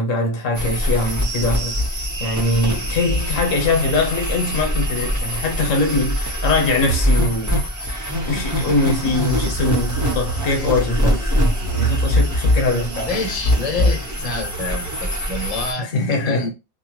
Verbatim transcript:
قاعد تحاكي أشياء في داخلك، يعني تحاكي أشياء في داخلك أنت ما كنت يعني حتى خلتني أراجع نفسي وش أمي فيه وش أسوي خطة كيف أواجه الخوف. خطة شكل فكر هذا. ليش ليش هذا يا أبو والله